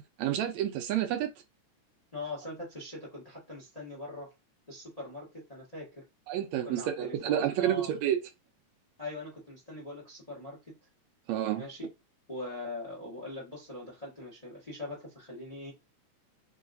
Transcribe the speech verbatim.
أنا مش عارف إمتى، السنة اللي فاتت؟ آه، السنة اللي فاتت في الشتا كنت حتى مستني برّه في السوبر ماركت أنا فاكر، أنت كنا مست على كنت أنا أنا التليفون فاكر إن أنا كنت في آه. البيت. أيوه، أنا كنت مستني باقول لك السوبر ماركت آه. ماشي، و وباقول لك بُص لو دخلت مش هيبقى في شبكة فخلّيني إيه